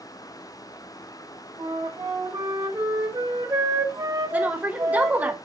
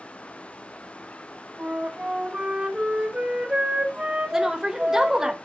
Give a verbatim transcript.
Then offer him double that